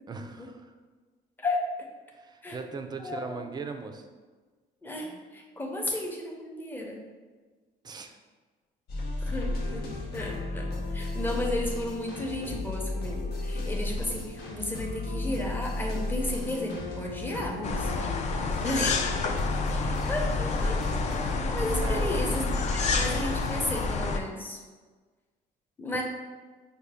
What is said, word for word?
Já tentou tirar a mangueira, moça? Como assim, tira a mangueira? Não, mas eles foram muito gente boas comigo. Eles, tipo assim, você vai ter que girar. Aí eu não tenho certeza, ele pode girar, moça. Mas experiências. A gente vai ser, pelo menos. Mas